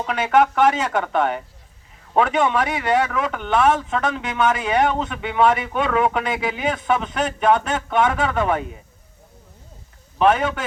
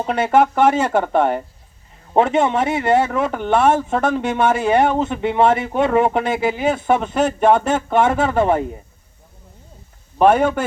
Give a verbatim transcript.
रोकने का कार्य करता है। और जो हमारी रेड रोट लाल सड़न बीमारी है, उस बीमारी को रोकने के लिए सबसे ज्यादा कारगर दवाई है बायोपेसिन।